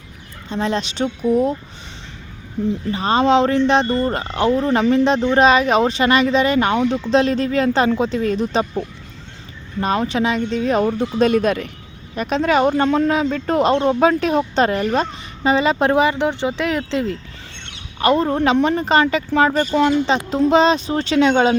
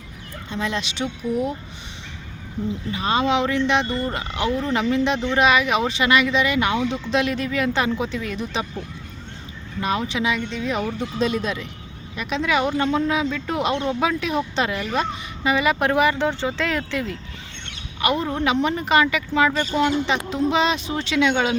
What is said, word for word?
ಆಮೇಲೆ ಅಷ್ಟಕ್ಕೂ ನಾವು ಅವರಿಂದ ದೂರ ಅವರು ನಮ್ಮಿಂದ ದೂರ ಆಗಿ ಅವ್ರು ಚೆನ್ನಾಗಿದ್ದಾರೆ ನಾವು ದುಃಖದಲ್ಲಿದ್ದೀವಿ ಅಂತ ಅನ್ಕೋತೀವಿ. ಇದು ತಪ್ಪು. ನಾವು ಚೆನ್ನಾಗಿದ್ದೀವಿ, ಅವ್ರು ದುಃಖದಲ್ಲಿದ್ದಾರೆ. ಯಾಕಂದರೆ ಅವ್ರು ನಮ್ಮನ್ನು ಬಿಟ್ಟು ಅವ್ರು ಒಬ್ಬಂಟಿ ಹೋಗ್ತಾರೆ ಅಲ್ವಾ. ನಾವೆಲ್ಲ ಪರಿವಾರದವ್ರ ಜೊತೆ ಇರ್ತೀವಿ. ಅವರು ನಮ್ಮನ್ನು ಕಾಂಟ್ಯಾಕ್ಟ್ ಮಾಡಬೇಕು ಅಂತ ತುಂಬ ಸೂಚನೆಗಳನ್ನು